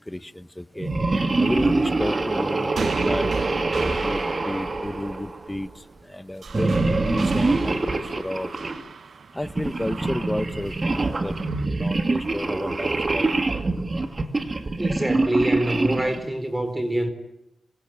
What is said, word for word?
Christians. Okay, everyone is taught to that uh, to do good deeds and uh, pray peace and happiness for all. I feel culture guides our behavior, not just our lifestyle. Exactly, and the more I think about Indian